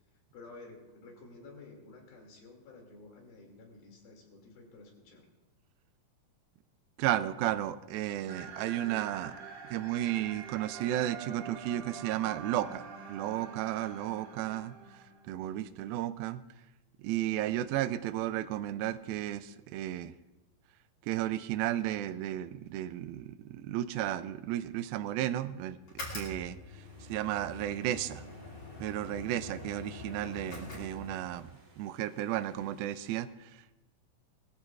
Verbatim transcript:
Pero a ver, recomiéndame una canción para yo añadirla a mi lista de Spotify para escuchar. Claro, claro. eh, hay una que es muy conocida de Chico Trujillo que se llama Loca. Loca, loca, te volviste loca. Y hay otra que te puedo recomendar que es, eh, que es original de, de- de Lucha, Luis- Luisa Moreno, eh, que se llama Regresa. Pero Regresa, que es original de, de una mujer peruana, como te decía.